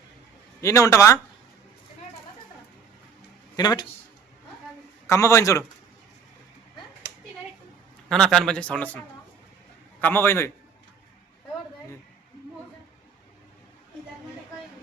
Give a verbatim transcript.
ఈయనే ఉంటావా? తినబెట్టు. కమ్మ పోయింది చూడు. నా ఫ్యాన్ పని చేసి సౌండ్ వస్తుంది. కమ్మ పోయింది.